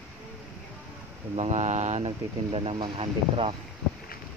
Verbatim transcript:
yung mga nagtitinda ng mga handicraft.